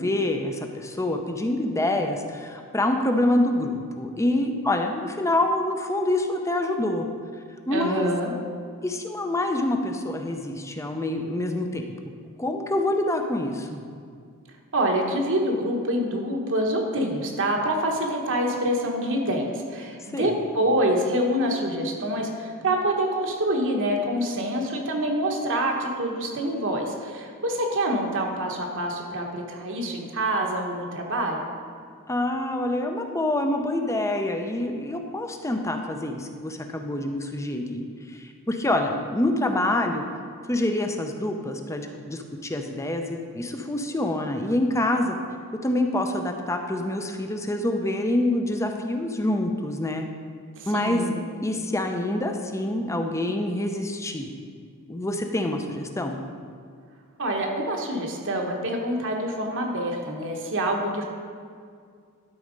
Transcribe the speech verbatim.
ver essa pessoa pedindo ideias para um problema do grupo. E, olha, no final, no fundo, isso até ajudou. Mas Aham. e se uma mais de uma pessoa resiste ao mei- mesmo tempo? Como que eu vou lidar com isso? Olha, divida o grupo em duplas ou trios, tá? Para facilitar a expressão de ideias. Sei. Depois, reúna as sugestões para poder construir, né, consenso e também mostrar que todos têm voz. Você quer montar um passo a passo para aplicar isso em casa ou no trabalho? Ah, olha, é uma boa, é uma boa ideia. E eu posso tentar fazer isso que você acabou de me sugerir. Porque, olha, no trabalho, sugerir essas duplas para discutir as ideias, isso funciona. E em casa, eu também posso adaptar para os meus filhos resolverem desafios juntos, né? Mas Sim. e se ainda assim alguém resistir? Você tem uma sugestão? Olha, uma sugestão é perguntar de forma aberta, né, se algo